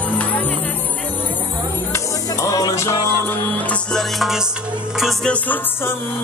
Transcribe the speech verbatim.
Onajonim izlaringiz ko'zga surtsam